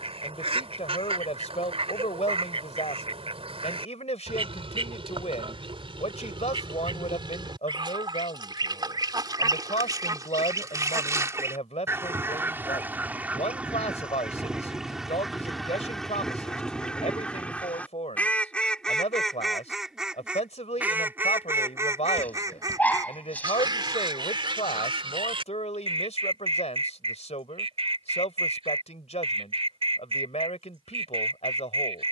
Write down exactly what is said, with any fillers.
and defeat to her would have spelled overwhelming disaster. And even if she had continued to win, what she thus won would have been of no value to her, and the cost in blood and money would have left her brain white. One class of artisans indulges in gushing promises to do everything for foreigners. Another class offensively and improperly reviles them, and it is hard to say which class more thoroughly misrepresents the sober, self-respecting judgment of the American people as a whole.